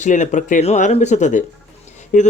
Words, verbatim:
ಪರಿಶೀಲನೆ ಪ್ರಕ್ರಿಯೆಯನ್ನು ಆರಂಭಿಸುತ್ತದೆ. ಇದು